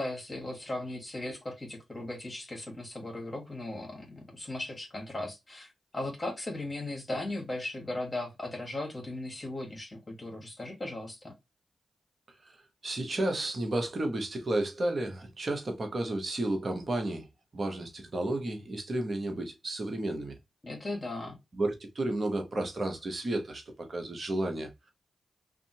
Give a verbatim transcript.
Если вот сравнить советскую архитектуру, готические, особенно соборы Европы, ну, м, сумасшедший контраст. А вот как современные здания в больших городах отражают вот именно сегодняшнюю культуру? Расскажи, пожалуйста. Сейчас небоскребы из стекла и стали часто показывают силу компаний, важность технологий и стремление быть современными. Это да. В архитектуре много пространства и света, что показывает желание